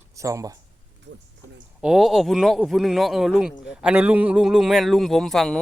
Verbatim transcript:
สองบ่โอ้โอ้พุ่นเนาะพุ่นนึงเนาะเออลุงอันนั้นลุงลุงลุงแม่นลุงผมฟัง